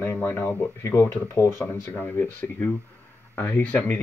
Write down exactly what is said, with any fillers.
name right now, but if you go to the post on Instagram, you'll be able to see who. Uh, he sent me